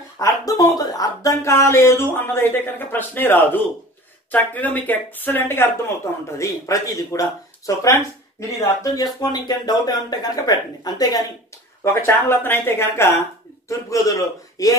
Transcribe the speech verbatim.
అర్థమవుతుంది. అర్థం కాలేదు అన్నదైతే కనుక ప్రశ్నే రాదు, చక్కగా మీకు ఎక్సలెంట్ గా అర్థమవుతూ ఉంటుంది ప్రతిది కూడా. సో ఫ్రెండ్స్, మీరు ఇది అర్థం చేసుకోండి. ఇంకేం డౌట్ ఏమంటే కనుక పెట్టండి. అంతేగాని ఒక ఛానల్ అతను అయితే కనుక తూర్పుగోదావరిలో ఏ